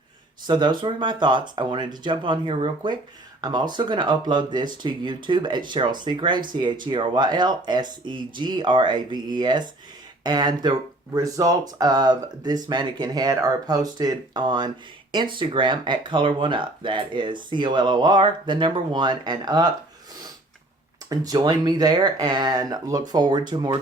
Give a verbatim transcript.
So those were my thoughts. I wanted to jump on here real quick. I'm also going to upload this to YouTube at Cheryl Segraves, C H E R Y L S E G R A V E S. And the results of this mannequin head are posted on Instagram at Color One Up. That is C O L O R, the number one, and up. Join me there and look forward to more